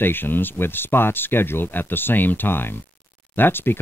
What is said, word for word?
stations with spots scheduled at the same time. That's because